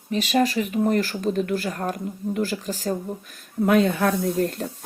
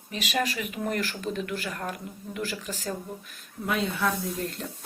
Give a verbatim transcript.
І ще щось, думаю, що буде дуже гарно, дуже красиво, має гарний вигляд.